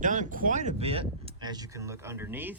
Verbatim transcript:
done quite a bit, as you can look underneath.